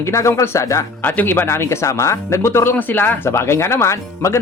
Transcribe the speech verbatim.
ginagawang kalsada. At yung iba naming kasama, nagmotor lang sila. Sa bagay nga naman, maganda